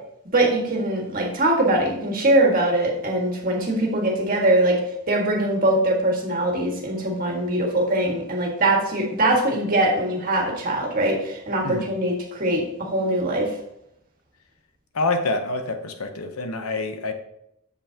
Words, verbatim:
but you can like talk about it, you can share about it, and when two people get together, like they're bringing both their personalities into one beautiful thing, and like that's your that's what you get when you have a child, right? An opportunity to create a whole new life. I like that. I like that perspective, and I I